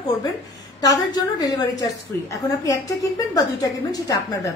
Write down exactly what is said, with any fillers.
করবেন তাদের জন্য ডেলিভারি চার্জ ফ্রি। এখন আপনি একটা কিনবেন বা দুইটা কিনবেন সেটা আপনার ব্যাপার।